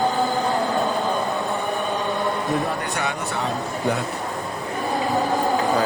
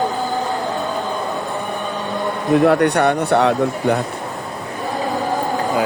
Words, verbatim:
Doon natin sa ano, sa adult lot.